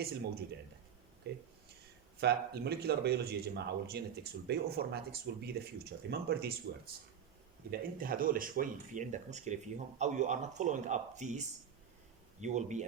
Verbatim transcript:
الموجوده عندك. اوكي فالموليكولار بيولوجي يا جماعه والجينيتكس والبيو انفورماتكس will be the future. Remember these words. اذا انت هذول شوي في عندك مشكله فيهم او you are not following up these you will be